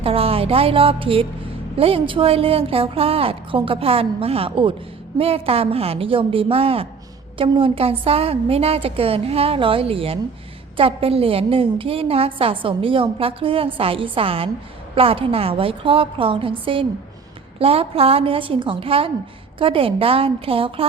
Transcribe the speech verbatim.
ตรายได้รอบทิศและยังช่วยเรื่องแคล้วคลาดคงกระพันมหาอุดเมตตามหานิยมดีมากจำนวนการสร้างไม่น่าจะเกินห้าร้อยเหรียญจัดเป็นเหรียญหนึ่งที่นักสะสมนิยมพระเครื่องสายอีสานปรารถนาไว้ครอบครองทั้งสิ้นและพระเนื้อชิ้นของท่านก็เด่นด้านแคล้วคลาด